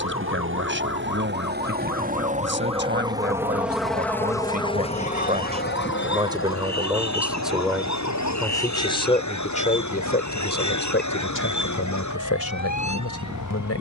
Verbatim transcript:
as we go rushing, roaring, kicking, and so tired with our bodies that my feet met me crash. It might have been heard a long distance away. My features certainly betrayed the effect of this unexpected attack upon my professional equanimity.